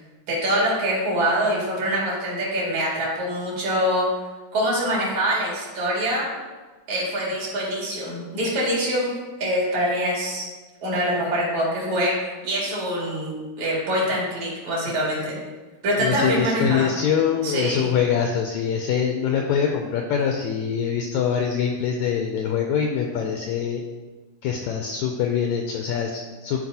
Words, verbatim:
de todos los que he jugado y fue por una cuestión de que me atrapó mucho cómo se manejaba la historia, eh, fue Disco Elysium. Disco Elysium eh, para mí es uno de los mejores juegos que jugué y es un eh, point and click básicamente. Pero está No, tan sí, bien Disco manejado. Elysium es un Sí. juegazo, sí, ese no lo he podido comprar, pero sí he visto varios gameplays de- del juego y me parece que está súper bien hecho, o sea, es